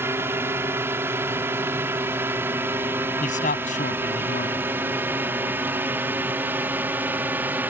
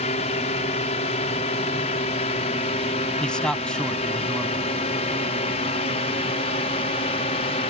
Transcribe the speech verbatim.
He stopped short of the door.